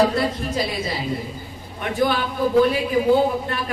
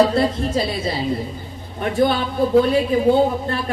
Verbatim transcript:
तक ही चले जाएंगे और जो आपको बोले कि वो अपना